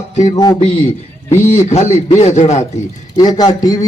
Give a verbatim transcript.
થી નો બી બી ખાલી બે જણાથી એક આ ટીવી